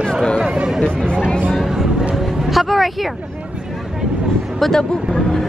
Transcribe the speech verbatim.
How about right here? With the boot.